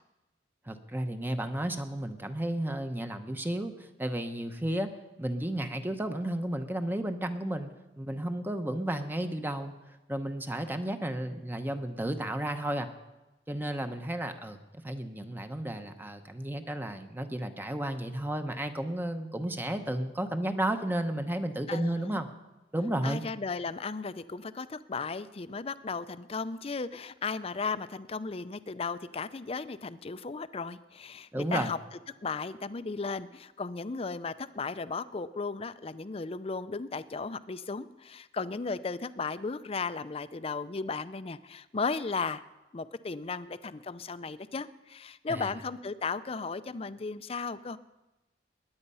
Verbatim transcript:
Thật ra thì nghe bạn nói xong á mình cảm thấy hơi nhẹ lòng chút xíu, tại vì nhiều khi á, mình chỉ ngại cái yếu tố bản thân của mình, cái tâm lý bên trong của mình, mình hông có vững vàng ngay từ đầu, rồi mình sợ cái cảm giác là là do mình tự tạo ra thôi à. Cho nên là mình thấy là, ừ, chắc phải nhìn nhận lại vấn đề là, ờ, cảm giác đó là nó chỉ là trải qua vậy thôi, mà ai cũng, ơ, cũng sẽ từng có cảm giác đó, cho nên là mình thấy mình tự tin hơn, đúng hông? Đúng rồi. Ai ra đời làm ăn rồi thì cũng phải có thất bại thì mới bắt đầu thành công chứ, ai mà ra mà thành công liền ngay từ đầu thì cả thế giới này thành triệu phú hết rồi. Người Đúng ta rồi. học từ thất bại người ta mới đi lên, còn những người mà thất bại rồi bỏ cuộc luôn đó là những người luôn luôn đứng tại chỗ hoặc đi xuống. Còn những người từ thất bại bước ra làm lại từ đầu như bạn đây nè, mới là một cái tiềm năng để thành công sau này đó chớ. Nếu bạn À. không tự tạo cơ hội cho mình thì làm sao cơ?